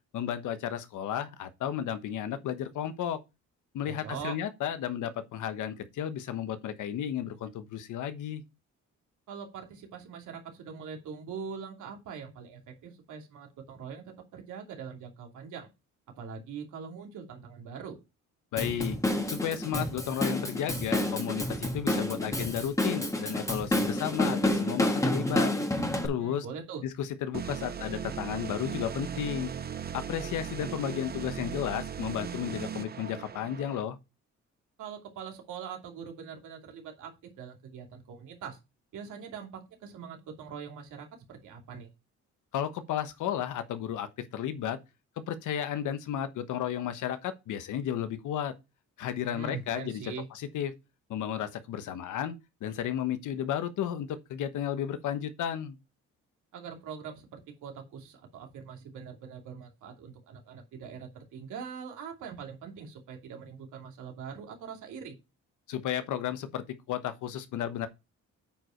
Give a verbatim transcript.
membantu acara sekolah, atau mendampingi anak belajar kelompok. Melihat hasil Oh, nyata dan mendapat penghargaan kecil bisa membuat mereka ini ingin berkontribusi lagi. kalau partisipasi masyarakat sudah mulai tumbuh, langkah apa yang paling efektif supaya semangat gotong royong tetap terjaga dalam jangka panjang? Apalagi kalau muncul tantangan baru. Baik, supaya semangat gotong royong terjaga, komunitas itu bisa buat agenda rutin dan evaluasi bersama agar semua merasa terlibat. Hmm, Terus, boleh tuh. diskusi terbuka saat ada tantangan baru juga penting. Apresiasi dan pembagian tugas yang jelas membantu menjaga komitmen jangka panjang loh. Kalau kepala sekolah atau guru benar-benar terlibat aktif dalam kegiatan komunitas, biasanya dampaknya ke semangat gotong royong masyarakat seperti apa nih? Kalau kepala sekolah atau guru aktif terlibat, kepercayaan dan semangat gotong royong masyarakat biasanya jauh lebih kuat. Kehadiran Hmm, mereka iya jadi contoh sih. positif, membangun rasa kebersamaan, dan sering memicu ide baru tuh untuk kegiatan yang lebih berkelanjutan. Agar program seperti kuota khusus atau afirmasi benar-benar bermanfaat untuk anak-anak di daerah tertinggal, apa yang paling penting supaya tidak menimbulkan masalah baru atau rasa iri? Supaya program seperti kuota khusus benar-benar